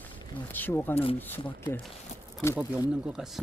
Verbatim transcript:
키워가는 수밖에 방법이 없는 것 같습니다.